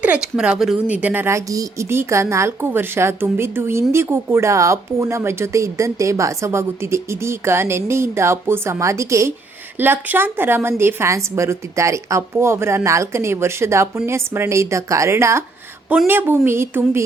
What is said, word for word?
ರಾಜ್ಕುಮಾರ್ ಅವರು ನಿಧನರಾಗಿ ಇದೀಗ ನಾಲ್ಕು ವರ್ಷ ತುಂಬಿದ್ದು ಇಂದಿಗೂ ಕೂಡ ಅಪ್ಪು ನಮ್ಮ ಜೊತೆ ಇದ್ದಂತೆ ಭಾಸವಾಗುತ್ತಿದೆ. ಇದೀಗ ನಿನ್ನೆಯಿಂದ ಅಪ್ಪು ಸಮಾಧಿಗೆ ಲಕ್ಷಾಂತರ ಮಂದಿ ಫ್ಯಾನ್ಸ್ ಬರುತ್ತಿದ್ದಾರೆ. ಅಪ್ಪು ಅವರ ನಾಲ್ಕನೇ ವರ್ಷದ ಪುಣ್ಯ ಸ್ಮರಣೆ ಇದ್ದ ಕಾರಣ ಪುಣ್ಯಭೂಮಿ ತುಂಬಿ